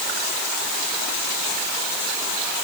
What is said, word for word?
(no speech)